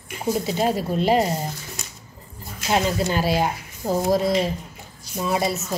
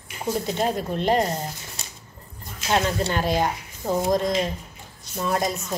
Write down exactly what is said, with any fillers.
கொடுத்துட்டு அதுக்குள்ளே கணக்கு நிறையா ஒவ்வொரு மாடல்ஸ்